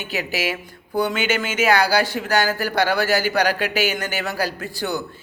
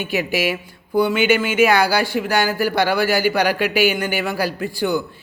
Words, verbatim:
ിക്കട്ടെ ഭൂമിയുടെ മീതെ ആകാശവിധാനത്തിൽ പറവജാതി പറക്കട്ടെ എന്ന് ദൈവം കൽപ്പിച്ചു.